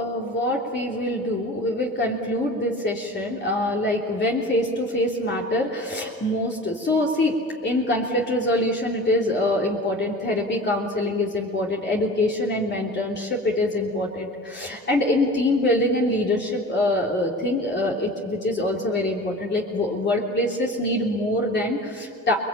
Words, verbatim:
Uh, what we will do, we will conclude this session uh, like when face to face matter most. So see, in conflict resolution it is uh, important, therapy counseling is important, education and mentorship it is important, and in team building and leadership uh, uh, thing uh, it, which is also very important, like wo- workplaces need more than ta-